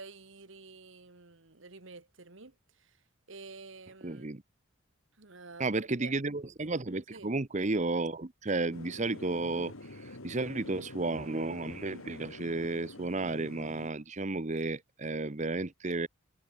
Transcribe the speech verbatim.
ri- rimettermi. E, Capito. eh, No, perché ti chiedevo questa cosa perché sì, comunque io, cioè, di solito, di solito suono, a me piace suonare, ma diciamo che è veramente